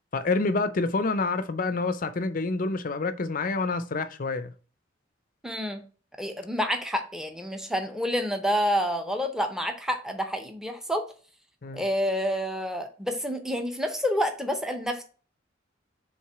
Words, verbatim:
فارمي بقى التليفون، وانا عارفه بقى ان هو الساعتين الجايين دول مش هيبقى مركز معايا، وانا هستريح شويه. امم معاك حق، يعني مش هنقول ان ده غلط، لا معاك حق، ده حقيقي بيحصل. مم. آه بس م- يعني في نفس الوقت بسأل نفسي،